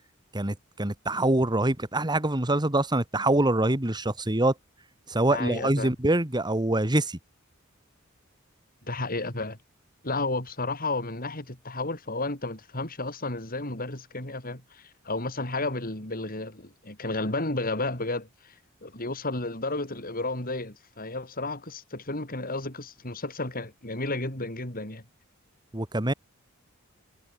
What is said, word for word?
كانت كانت تحول رهيب. كانت احلى حاجه في المسلسل ده اصلا التحول الرهيب للشخصيات، ده سواء حقيقة فعلا. لهايزنبرج او جيسي. ده حقيقة فعلا. لا هو بصراحة هو من ناحية التحول فهو أنت ما تفهمش أصلا إزاي مدرس كيمياء فاهم، أو مثلا حاجة بال... بالغ... يعني كان غلبان بغباء بجد يوصل لدرجة الإجرام ديت. فهي بصراحة قصة الفيلم كانت، قصدي قصة المسلسل كانت جميلة جدا جدا يعني. وكمان